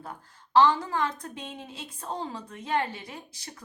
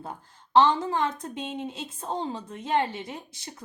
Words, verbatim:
A'nın artı B'nin eksi olmadığı yerleri şıklayalım.